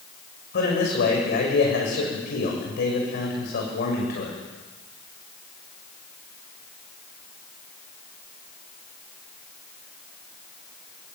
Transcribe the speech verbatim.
Put in this way, the idea had a certain appeal, and David found himself warming to it.